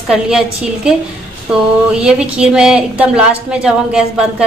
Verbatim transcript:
कर लिया छील के। तो ये भी खीर मैं एकदम लास्ट में जब हम गैस बंद कर